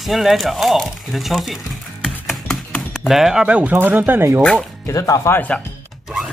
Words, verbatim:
先来点奥，给它敲碎。来二百五十毫升淡奶油，给它打发一下。